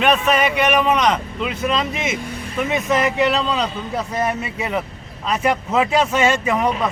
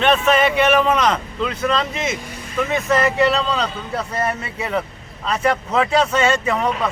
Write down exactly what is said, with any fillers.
मी सह्या केलं म्हणा तुळशीरामजी, तुम्ही सह्या केल्या म्हणा, तुमच्या सह्या मी केलं, अशा खोट्या सह्या तेव्हा